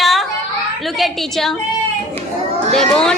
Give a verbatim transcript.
Look at teacher. They won't